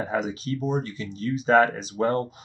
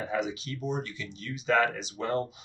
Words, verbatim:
that has a keyboard, you can use that as well.